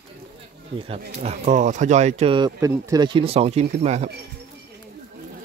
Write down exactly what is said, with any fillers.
นี่ครับอ่ะก็ทยอยเจอเป็นทีละชิ้นสองชิ้นขึ้นมาครับ